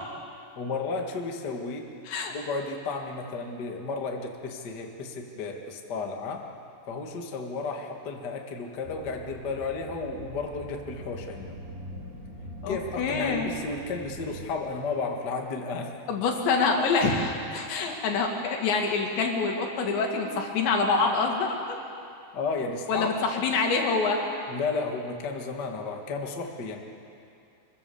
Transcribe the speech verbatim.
ومرات شو بيسوي؟ بقعد يطعمي مثلا، مرة اجت بسة هيك، بسة بيت بس طالعة، فهو شو سوى؟ راح حط لها اكل وكذا وقاعد يدير باله عليها، وبرضه اجت بالحوش عنده. كيف اقنع اوكي. البسة والكلب يصيروا اصحاب؟ انا ما بعرف لحد الان. بص انا هقول لك. انا يعني الكلب والقطه دلوقتي متصاحبين على بعض قصدك، اه يعني ولا اصحاب. متصاحبين عليه هو؟ لا لا، هم كانوا زمان هذا كانوا صحبة يعني.